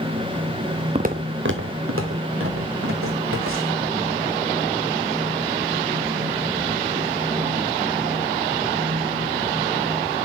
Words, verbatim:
(no speech)